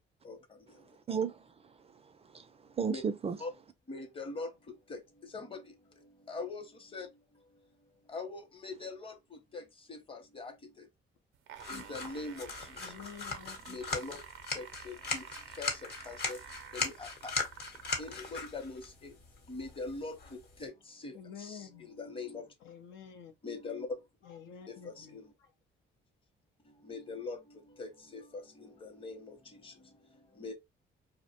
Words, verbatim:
Thank, thank you, Prophet. May the Lord protect. Somebody, I also said, I will, may the Lord protect Cephas, the architect. In the name of Jesus, may the Lord protect the good curse and cancel any attack. Anybody that knows it, may the Lord protect Cephas in the name of Jesus. Amen. May the Lord protect Cephas in May the Lord protect Cephas in the name of Jesus. May